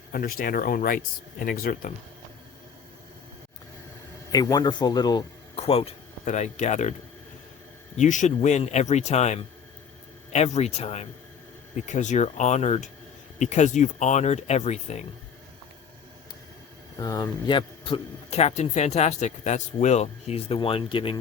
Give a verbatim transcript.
understand our own rights and exert them. A wonderful little quote that I gathered: you should win every time, every time, because you're honored, because you've honored everything. Um, yeah, P- Captain Fantastic, that's Will. He's the one giving